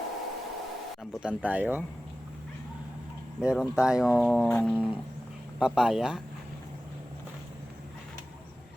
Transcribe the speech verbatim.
Rambutan tayo. Meron tayong papaya.